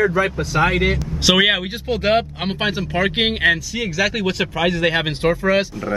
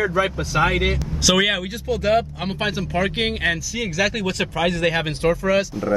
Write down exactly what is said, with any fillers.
right beside it. So yeah, we just pulled up. I'm gonna find some parking and see exactly what surprises they have in store for us.